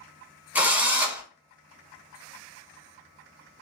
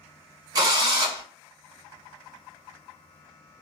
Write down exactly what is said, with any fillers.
(no speech)